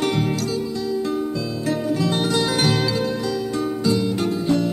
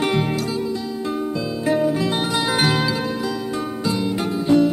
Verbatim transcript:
(no speech)